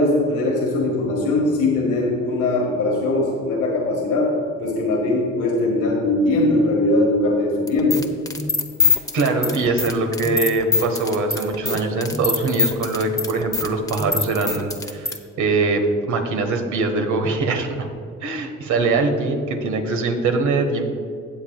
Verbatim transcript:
tener acceso a la información sin tener una preparación o sin tener la capacidad, pues que más bien puedes terminar hundiendo en realidad en lugar de subiendo. Claro, y eso es lo que pasó hace muchos años en Estados Unidos con lo de que, por ejemplo, los pájaros eran eh, máquinas espías del gobierno. Y sale alguien que tiene acceso a internet y